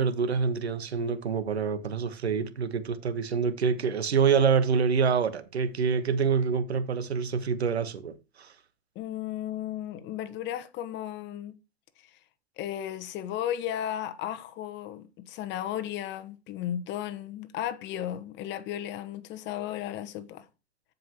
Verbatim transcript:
verduras vendrían siendo como para, para sofreír, lo que tú estás diciendo, que, que si voy a la verdulería ahora, ¿qué, qué, qué tengo que comprar para hacer el sofrito de la sopa? Mm, verduras como eh, cebolla, ajo, zanahoria, pimentón, apio. El apio le da mucho sabor a la sopa.